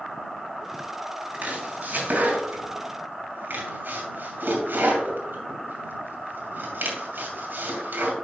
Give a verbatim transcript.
(no speech)